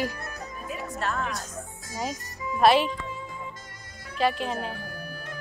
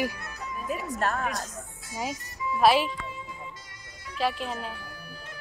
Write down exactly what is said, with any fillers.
Nice भाई, क्या कहने हैं।